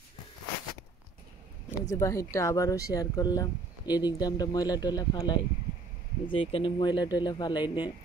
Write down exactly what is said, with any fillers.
এই যে বাহিরটা আবারও শেয়ার করলাম। এদিক দিয়ে আমরা ময়লা টয়লা ফালাই, যে এখানে ময়লা টয়লা ফালাই নে